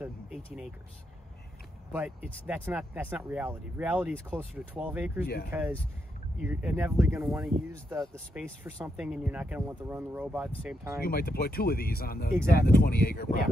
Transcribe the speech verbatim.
eighteen acres. But it's that's not that's not reality. Reality is closer to twelve acres yeah. because you're inevitably going to want to use the, the space for something, and you're not going to want to run the robot at the same time. You might deploy two of these on the, exactly. on the twenty acre property.